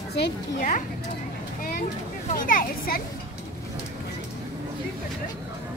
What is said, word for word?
Seht ihr, ähm, wieder essen.